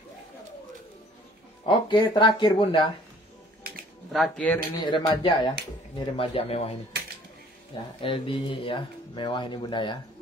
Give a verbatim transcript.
Oke, terakhir Bunda. Terakhir ini remaja ya. Ini remaja mewah ini. Ya, L D ya, mewah ini Bunda ya.